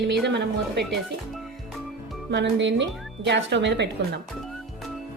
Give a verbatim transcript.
దీని మీద మనం మూత పెట్టేసి మనం దీన్ని గ్యాస్ స్టవ్ మీద పెట్టుకుందాం.